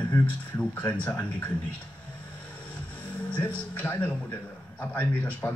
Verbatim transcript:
Höchstfluggrenze angekündigt. Selbst kleinere Modelle ab einem Meter Spanne